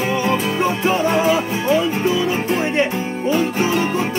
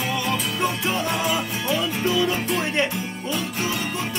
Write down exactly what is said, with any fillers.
心、本当の声で本当のこと